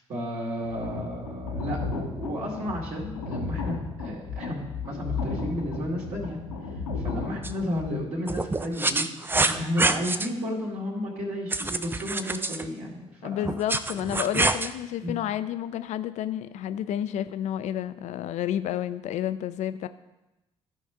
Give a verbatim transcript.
ف لا و- واصلا عشان لما احنا آه، احنا مثلا مختلفين بالنسبه لناس تانية، فلما احنا نظهر لقدام الناس التانية دي احنا هنبقى عايزين برضه ان هم كده يش- يبصوا لنا البصه دي يعني. فاهمه؟ بالظبط، ما انا بقول لك اللي احنا شايفينه عادي ممكن حد تاني حد تاني شايف ان هو ايه ده، آه، غريب قوي، انت ايه ده، انت ازاي بتاع.